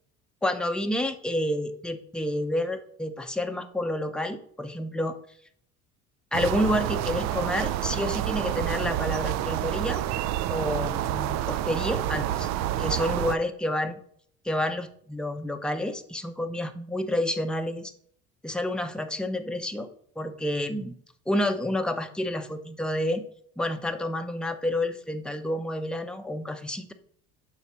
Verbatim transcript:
Cuando vine eh, de, de ver, de pasear más por lo local, por ejemplo, algún lugar que querés comer, sí o sí tiene que tener la palabra trattoria o hostería antes, que son lugares que van, que van los, los locales y son comidas muy tradicionales, te sale una fracción de precio porque uno, uno capaz quiere la fotito de, bueno, estar tomando un Aperol frente al Duomo de Milano o un cafecito